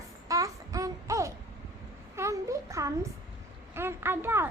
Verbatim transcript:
as an egg and becomes an adult.